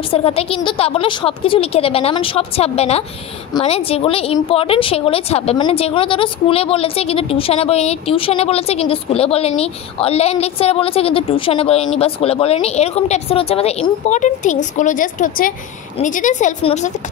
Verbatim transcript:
নোটসের খাতায়, কিন্তু তা বলে সব কিছু লিখে দেবে না, মানে সব ছাপবে না, মানে যেগুলো ইম্পর্টেন্ট সেগুলোই ছাপবে। মানে যেগুলো ধরো স্কুলে বলেছে কিন্তু টিউশনে বলেনি, টিউশনে বলেছে কিন্তু স্কুলে বলেনি, অনলাইন লেকচারে বলেছে কিন্তু টিউশনে বলেনি বা স্কুলে বলেনি, এরকম টাইপসের হচ্ছে আমাদের ইম্পর্টেন্ট থিংসগুলো জাস্ট হচ্ছে নিজেদের সেলফ নোটসে